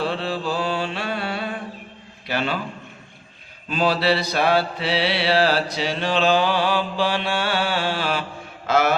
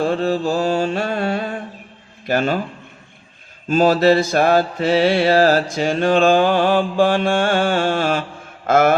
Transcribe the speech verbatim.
করব না কেন? মোদের সাথে আছেন রব্বানা।